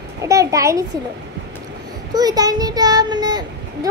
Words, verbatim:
এটা ডাইনি ছিল। তো ওই ডাইনিটা মানে